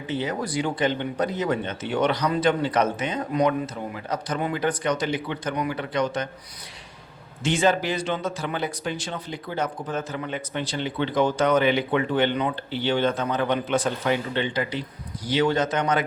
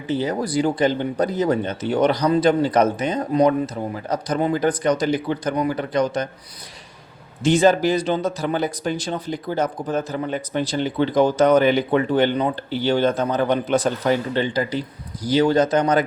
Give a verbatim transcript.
T है वो zero kelvin पर ये बन जाती है। और हम जब निकालते हैं मॉडर्न थर्मोमीटर, अब थर्मोमीटर्स क्या होता है, लिक्विड थर्मोमीटर क्या होता है, these are based on the thermal expansion of liquid. आपको पता है थर्मल एक्सपेंशन लिक्विड का होता है, और L equal to L not, ये हो जाता है हमारा one plus alpha into delta T, ये हो जाता है हमारा